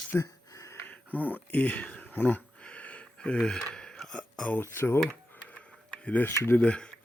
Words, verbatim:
О, і воно, е, а от цього йде сюди, де